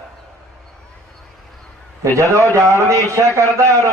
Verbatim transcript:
ਤੇ ਜਦੋਂ ਜਾਣ ਦੀ ਇੱਛਾ ਕਰਦਾ